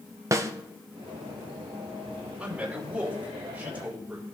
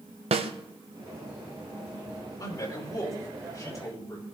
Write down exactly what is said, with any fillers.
I met a wolf, she told Britain.